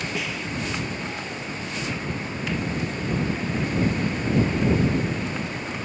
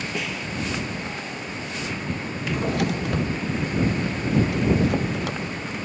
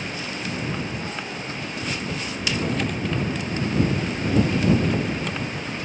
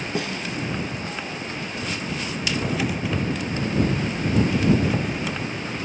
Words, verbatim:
(no speech)